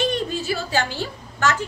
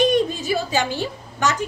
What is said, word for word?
এই ভিডিওতে আমি বাটি